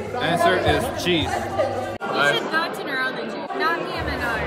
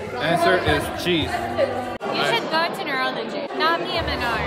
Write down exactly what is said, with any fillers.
Answer is cheese. You should go to neurology. Not me and Manoj.